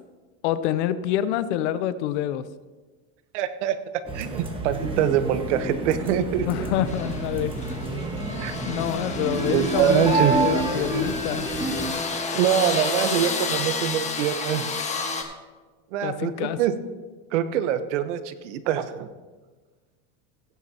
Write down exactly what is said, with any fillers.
o tener piernas del largo de tus dedos. Patitas de molcajete. Dale. No, pero de esta no, no más, yo como no tengo piernas. Nah, casi, casi. Creo que las piernas chiquitas.